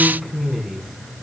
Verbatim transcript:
community